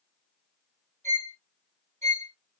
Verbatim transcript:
(no speech)